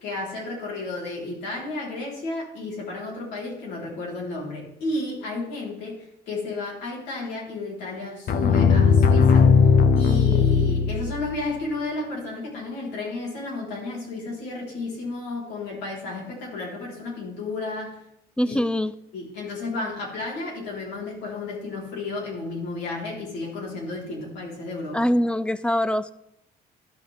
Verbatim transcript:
que hace el recorrido de Italia a Grecia y se para en otro país que no recuerdo el nombre. Y hay gente que se va a Italia y de Italia sube a Suiza. Y esos son los viajes que uno de las personas que están en el tren ese en las montañas de Suiza, así arrechísimo, con el paisaje espectacular que parece una pintura. Y, y entonces van a playa y también van después a un destino frío en un mismo viaje y siguen conociendo distintos países de Europa. Ay, no, qué sabroso.